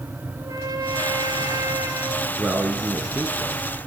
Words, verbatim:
Well, you can get pizza.